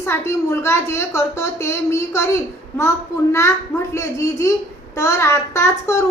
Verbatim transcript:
साठी मुलगा जे करतो ते मी करीन. मग पुन्हा म्हटले, जीजी तर आताच करू.